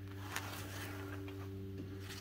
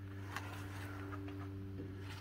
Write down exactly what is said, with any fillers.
(no speech)